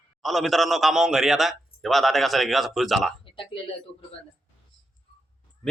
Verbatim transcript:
आलो मित्रांनो कामावून घरी आता तेव्हा दादा कसा कसं खुश झाला.